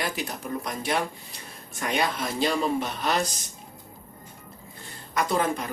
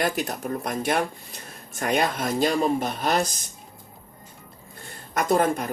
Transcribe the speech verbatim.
Saya tidak perlu panjang, saya hanya membahas aturan baru